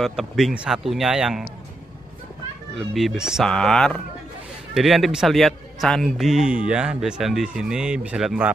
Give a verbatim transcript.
tebing satunya yang lebih besar. Jadi nanti bisa lihat candi ya, bisa di sini bisa lihat Merapi.